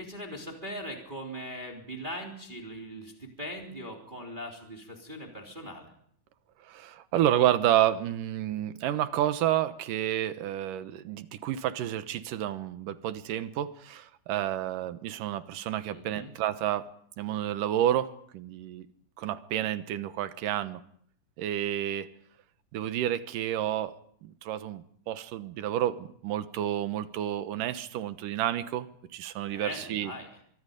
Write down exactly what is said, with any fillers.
Mi piacerebbe sapere come bilanci il il stipendio con la soddisfazione personale. Allora guarda, mhmm, è una cosa che ehm, di di cui faccio esercizio da un bel po' di tempo. Ehm, io sono una persona che è appena Mh-mh. entrata nel mondo del lavoro, quindi con appena intendo qualche anno, e devo dire che ho trovato un posto di lavoro molto molto onesto, molto dinamico, ci sono Bene, diversi dai.